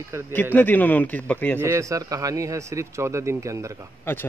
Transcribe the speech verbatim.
कर दिया। कितने दिनों में उनकी बकरियां? ये सर कहानी है सिर्फ चौदह दिन के अंदर का। अच्छा।